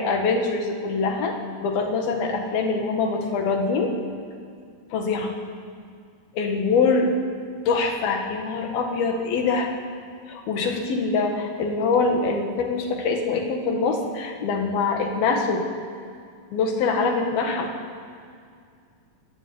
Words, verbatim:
افنجرز كلها بغض النظر عن الافلام اللي هم متفردين فظيعه. الوور تحفه، يا نهار ابيض ايه ده. وشفتي اللي هو الفيلم مش فاكره اسمه ايه كان في النص لما اتنسوا نص العالم اتمحى.